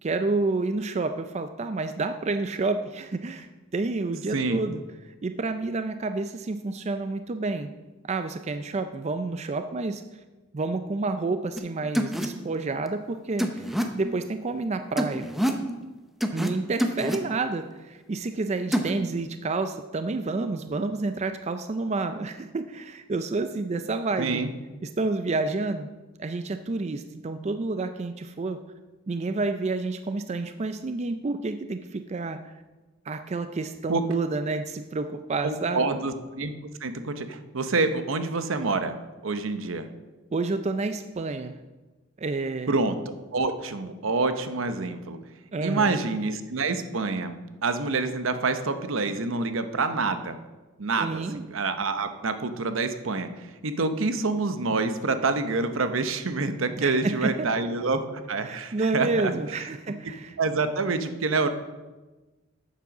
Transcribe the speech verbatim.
quero ir no shopping. Eu falo: "Tá, mas dá pra ir no shopping?" Tem o dia Sim. todo. E pra mim, na minha cabeça, assim, funciona muito bem. "Ah, você quer ir no shopping? Vamos no shopping, mas vamos com uma roupa, assim, mais despojada, porque depois tem como ir na praia". Não interfere em nada. E se quiser ir de tênis e ir de calça, também vamos, vamos entrar de calça no mar. Eu sou assim, dessa vibe. Sim. Estamos viajando, a gente é turista, então todo lugar que a gente for, ninguém vai ver a gente como estranho. A gente não conhece ninguém, por que que tem que ficar aquela questão Co toda, né, de se preocupar, sabe? concordo cem por cento contigo. Você onde você mora hoje em dia? Hoje eu tô na Espanha. É. Pronto, ótimo, ótimo exemplo. Aham. Imagine se na Espanha as mulheres ainda faz topless e não liga pra nada, nada assim, Sim. a a a na cultura da Espanha. Então quem somos nós pra estar ligando pra vestimenta que a gente vai estar indo numa praia? Não é mesmo? Exatamente, porque na Eu